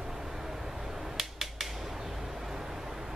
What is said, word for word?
(no speech)